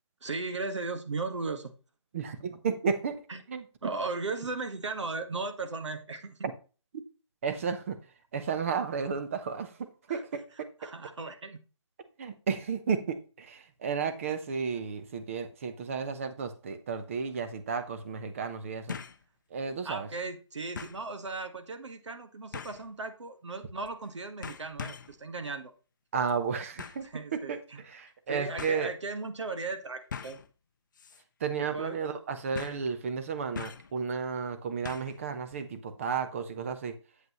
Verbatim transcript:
Sí, gracias a Dios, muy orgulloso. No, orgulloso de ser mexicano, eh, no de persona. eh. Eso, esa no es la pregunta, Juan. Ah, bueno. Era que si, si, tie- si tú sabes hacer tosti- tortillas y tacos mexicanos y eso. Eh, tú Ah, ok, sabes. sí, sí, no, o sea, cualquier mexicano que no sepa hacer un taco, no, no lo consideres mexicano, eh, te está engañando. Ah, bueno. Sí, sí. Sí, Es aquí, aquí que hay mucha variedad de tacos. eh. Te tenía puedo- planeado hacer el fin de semana una comida mexicana, así, tipo tacos y cosas así.